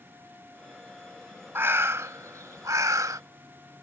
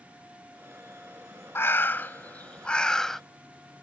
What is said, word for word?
(no speech)